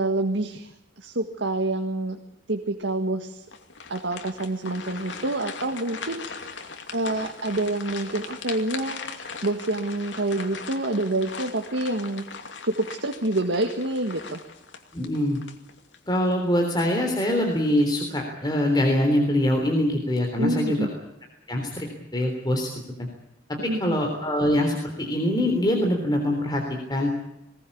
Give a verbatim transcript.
lebih suka yang tipikal bos atau atasan semacam itu, atau mungkin uh, ada yang mungkin oh, kayaknya bos yang kayak gitu ada baiknya, tapi yang cukup strict juga baik nih gitu. Mm-mm. Kalau buat saya, saya lebih suka uh, gayanya beliau ini gitu ya, karena saya juga yang strict gitu ya, bos gitu kan. Tapi kalau uh, yang seperti ini nih, dia benar-benar memperhatikan